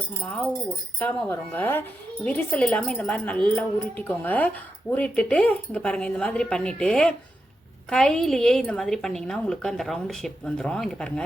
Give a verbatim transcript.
மாவு ஒட்டாமல் வருங்க. விரிசல் இல்லாமல் இந்த மாதிரி நல்லா உருட்டிக்கோங்க. உருட்டிட்டு இங்கே பாருங்கள், இந்த மாதிரி பண்ணிவிட்டு கையிலேயே இந்த மாதிரி பண்ணிங்கன்னா உங்களுக்கு அந்த ரவுண்டு ஷேப் வந்துடும். இங்கே பாருங்கள்.